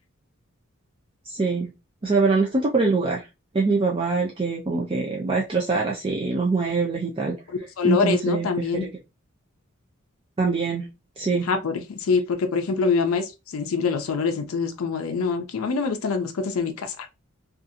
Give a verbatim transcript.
Sí, o sea, pero no es tanto por el lugar, es mi papá el que como que va a destrozar así los muebles y tal, Los olores, ¿no? entonces prefiere También. que también, sí, Ajá, por ej sí, porque, por ejemplo, mi mamá es sensible a los olores, entonces es como de: "No, aquí a mí no me gustan las mascotas en mi casa".